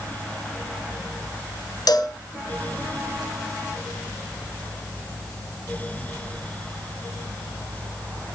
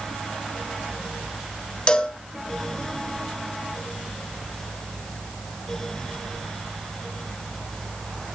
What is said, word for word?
(no speech)